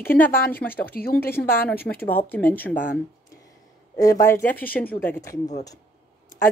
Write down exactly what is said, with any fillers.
die Kinder warnen, ich möchte auch die Jugendlichen warnen und ich möchte überhaupt die Menschen warnen. Äh, weil sehr viel Schindluder getrieben wird.